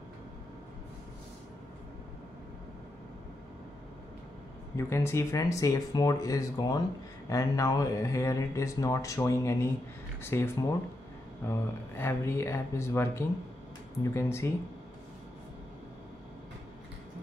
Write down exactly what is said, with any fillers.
You can see friends, safe mode is gone, and now here it is not showing any safe mode. Uh, every app is working, you can see.